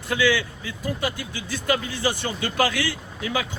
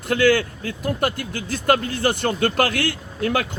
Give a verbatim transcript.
Les, les tentatives de déstabilisation de Paris et Macron.